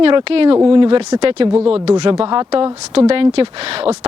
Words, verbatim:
Роки у університеті було дуже багато студентів.